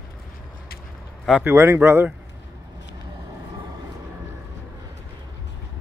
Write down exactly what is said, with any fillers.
Happy wedding, brother.